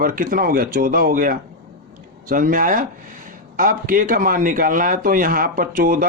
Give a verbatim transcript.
पर कितना हो गया, चौदह हो गया। समझ में आया। अब के का मान निकालना है तो यहाँ पर चौदह